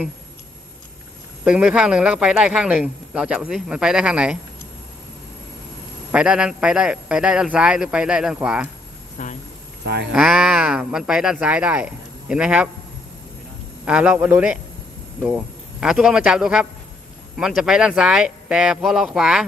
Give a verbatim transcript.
ตึงมือข้างหนึ่งแล้วก็ไปได้ข้างหนึ่งเราจับสิมันไปได้ข้างไหนไปได้นั้นไปได้ไปได้ด้านซ้ายหรือไปได้ด้านขวาซ้ายซ้ายครับอ่ามันไปด้านซ้ายได้เห็นไหมครับอ่าเรามาดูนี่ดูอ่าทุกคนมาจับดูครับมันจะไปด้านซ้ายแต่พอเราขวา